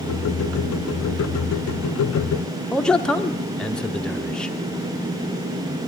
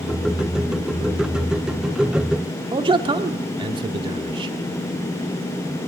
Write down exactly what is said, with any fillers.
Hoca tam, answered the dervish.